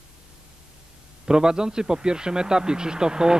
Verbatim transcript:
Prowadzący po pierwszym etapie Krzysztof Hołownia